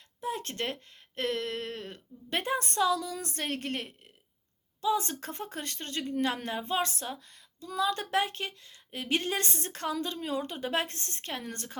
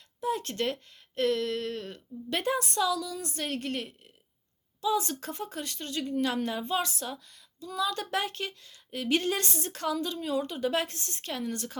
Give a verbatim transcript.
Belki de, eee, beden sağlığınızla ilgili, bazı kafa karıştırıcı gündemler varsa bunlarda belki, eee, birileri sizi kandırmıyordur da belki siz kendinizi